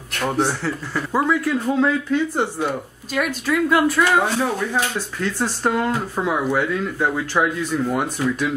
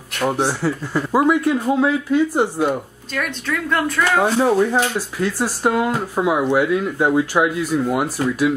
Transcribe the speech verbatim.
all day. We're making homemade pizzas though. Jared's dream come true. I know, we have this pizza stone from our wedding that we tried using once and we didn't